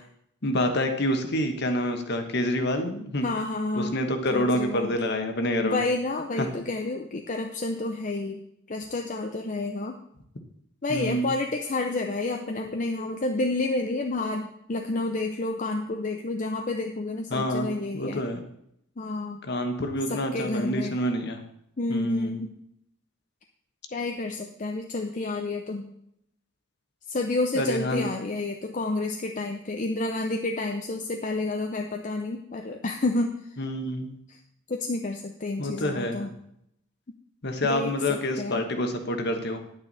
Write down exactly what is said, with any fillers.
बात है कि उसकी क्या नाम है उसका केजरीवाल। हाँ हाँ उसने हाँ, तो करोड़ों के केजरीवाल। पर्दे लगाए हैं अपने घरों में। वही ना, वही तो कह रही हूँ कि करप्शन तो है ही, भ्रष्टाचार तो रहेगा। वही है, हम्म। पॉलिटिक्स हर जगह है, अपने अपने यहाँ, मतलब दिल्ली में नहीं है, बाहर लखनऊ देख लो, कानपुर देख लो, जहां पे देखोगे ना सब हाँ जगह यही वो है। तो है। हाँ, कानपुर भी उतना सबके अच्छा घर में। कंडीशन में नहीं है। हम्म हम्म। हम्म। क्या ही कर सकते हैं, अभी चलती आ रही है तो, सदियों से अरे हाँ। चलती आ रही है ये तो, कांग्रेस के टाइम पे, इंदिरा गांधी के टाइम से, उससे पहले का तो खैर पता नहीं, पर हम्म। कुछ नहीं कर सकते इन वो तो चीजों का है। तो, वैसे आप देख मतलब सकते किस हैं। पार्टी को सपोर्ट करते हो?